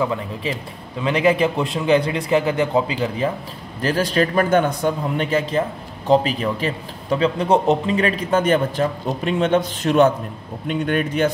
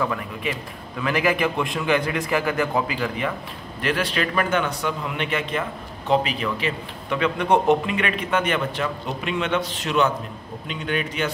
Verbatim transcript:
बनेंगे। ओके, तो मैंने क्या किया, क्वेश्चन को एज इट इज क्या कर दिया, कॉपी कर दिया। जो जो स्टेटमेंट था ना सब हमने क्या किया, कॉपी किया। ओके, तो अभी अपने को ओपनिंग रेट कितना दिया बच्चा, ओपनिंग मतलब शुरुआत में ओपनिंग रेट दिया